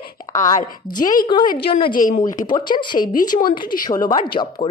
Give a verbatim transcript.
আর যেই গ্রহের জন্য যেই মূলটি পড়ছেন সেই বীজ মন্ত্রটি ষোলো বার জপ করুন।